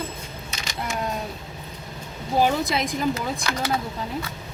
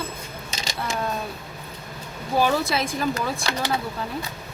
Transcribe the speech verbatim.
বড় চাইছিলাম, বড় ছিল না দোকানে।